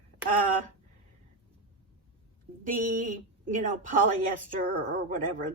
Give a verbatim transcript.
uh, the, you know, polyester or whatever.